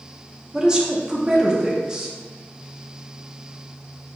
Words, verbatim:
Let us hope for better things.